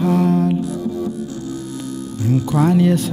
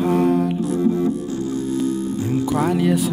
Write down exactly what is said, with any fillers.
እንኳን